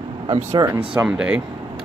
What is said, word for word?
I'm certain someday